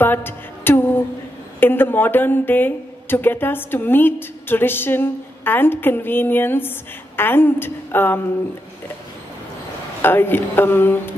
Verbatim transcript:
but to, in the modern day, to get us to meet tradition and convenience and um, uh, um,